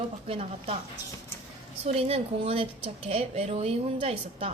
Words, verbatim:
밖에 나갔다. 소리는 공원에 도착해 외로이 혼자 있었다.